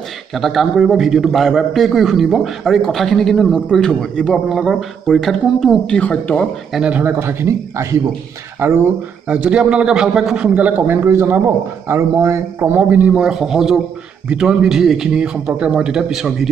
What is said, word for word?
এটা কাম কৰিব ভিডিঅ'টো বাৰে বাৰে প্লে কৰি শুনিব আৰু এই কথাখিনি কিন্তু নোট কৰি থ'ব এইবোৰ আপোনালোকৰ পৰীক্ষাত কোনটো উক্তি সত্য এনেধৰণে কথাখিনি আহিব আৰু যদি আপোনালোকে ভাল পায় খুব সোনকালে কমেণ্ট কৰি জনাব আৰু মই ক্ৰম বিনিময় সহযোগ বিতৰণ বিধি এইখিনি সম্পৰ্কে মই তেতিয়া পিছৰ ভিডিঅ'